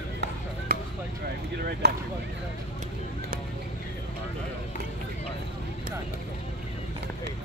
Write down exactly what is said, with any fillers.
Alright, we get it right back here. Alright, let's go.